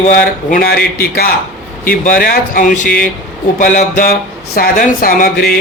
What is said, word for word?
वर होणारी टीका ही बऱ्याच अंशी उपलब्ध साधन सामग्री